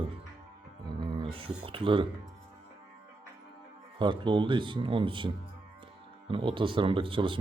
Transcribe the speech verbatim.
Şu kutuları farklı olduğu için, onun için hani o tasarımdaki çalışma